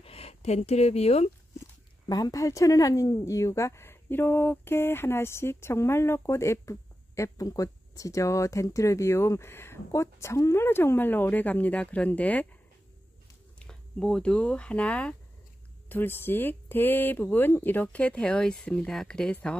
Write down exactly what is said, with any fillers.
덴트르비움 만 팔천 원 하는 이유가 이렇게 하나씩 정말로 꽃 예쁜, 예쁜 꽃이죠. 덴트르비움 꽃 정말로 정말로 오래 갑니다. 그런데 모두 하나 둘씩 대부분 이렇게 되어 있습니다. 그래서